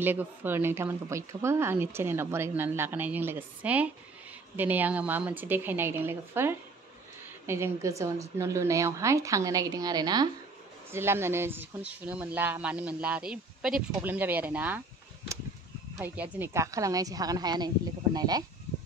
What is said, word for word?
लोगोफोर नोंथांमोनखौ बयखौबो आंनि चेनेलाव बरायनानै लागायनायजों लोगोसे दिनै आङो माबा मोनसे देखायनो नागिरदों लोगोफोर जों गोजौ न' लुनायावहाय थांनो नागिरदों आरो ना जि लामनानो जिखौनो सुनो मोनला मानो मोनला ओरैबायदि प्रब्लेम जाबाय आरो ना उफाय गैया दिनै गाखोलांनायसो हागोन हाया नै लोगोफोर नायलाय